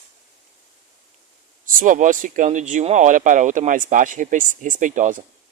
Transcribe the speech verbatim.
Sua voz ficando de uma hora para outra mais baixa e respeitosa.